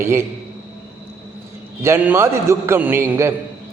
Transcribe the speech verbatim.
ஜன்மாதி துக்கம் நீங்க